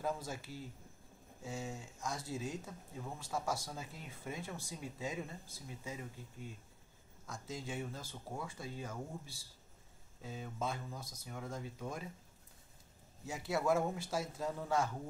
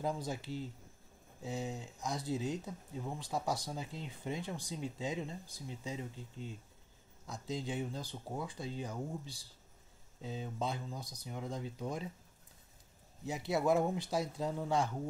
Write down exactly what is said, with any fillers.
Entramos aqui é, à direita e vamos estar passando aqui em frente a um cemitério, né? Cemitério aqui que atende aí o Nelson Costa e a Urbs, é, o bairro Nossa Senhora da Vitória. E aqui agora vamos estar entrando na rua